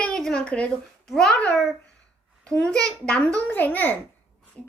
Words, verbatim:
이지만 그래도 brother 동생 남동생은